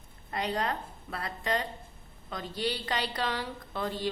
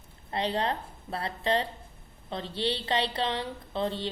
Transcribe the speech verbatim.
आएगा बहत्तर, और ये इकाई का अंक और ये